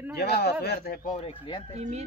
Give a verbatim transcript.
Lleva suerte ese pobre cliente.